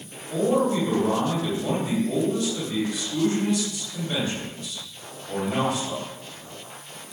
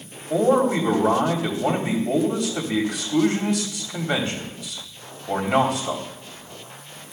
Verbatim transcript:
Or we've arrived at one of the oldest of the exclusionists' conventions, or Nostoc.